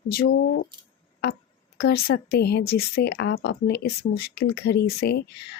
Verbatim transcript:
जो आप कर सकते हैं जिससे आप अपने इस मुश्किल घड़ी से